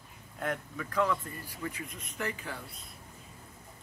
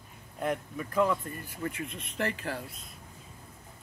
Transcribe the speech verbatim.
at McCarthy's, which is a steakhouse.